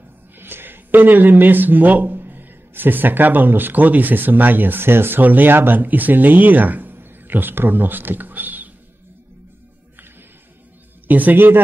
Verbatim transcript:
En el mismo se sacaban los códices mayas, se soleaban y se leían los pronósticos. Enseguida